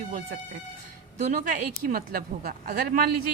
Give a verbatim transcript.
बोल सकते हैं, दोनों का एक ही मतलब होगा। अगर मान लीजिए